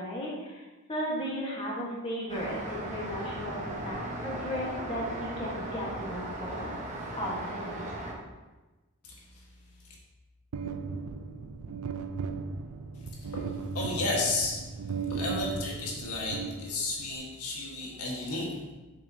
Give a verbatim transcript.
right? So do you have a favorite international snack or drink that you can get enough of um, in this time? Oh yes, I love Turkish delight. It's sweet, chewy, and unique.